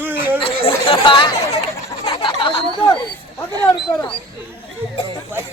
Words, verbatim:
பதினாறு பேரா